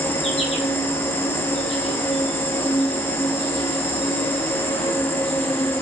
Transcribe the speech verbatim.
(no speech)